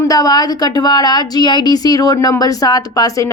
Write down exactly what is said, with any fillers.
Ahmedabad Kathwada GIDC road number સાત પાસે